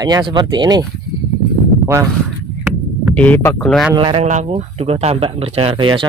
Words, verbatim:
Hanya seperti ini. Wah, di pegunungan lereng Lawu Dukuh Tambak berjalan biasa.